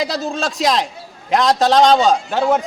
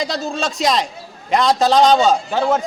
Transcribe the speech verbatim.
दुर्लक्ष आहे या तलावावर दरवर्षी